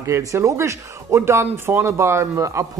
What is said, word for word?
Geld ist ja logisch. Und dann vorne beim Abholen